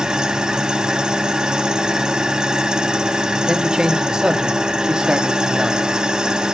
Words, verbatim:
Then to change the subject, she started to laugh.